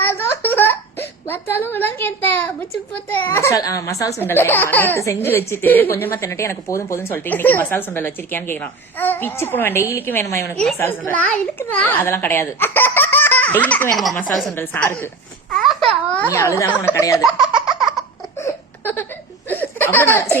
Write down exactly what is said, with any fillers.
மசால் சுண்டல் செஞ்சு வச்சுட்டு கொஞ்சமா தின்னுட்டு எனக்கு போதும் போதும் சொல்லிட்டு இன்னைக்கு மசால் சுண்டல் வச்சிருக்கியான்னு கேக்குறான். பிச்சு போடுவேன். டெய்லிக்கும் வேணுமா இவனுக்கு மசால் சுண்டல்? அதெல்லாம் கிடையாது. டெய்லிக்கும் வேணுமா மசால் சுண்டல் சாருக்கு? நீ அழுதாலும் உனக்கு கிடையாது. அவ்வளவு